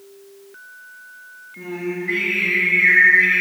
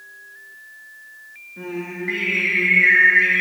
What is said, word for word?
(no speech)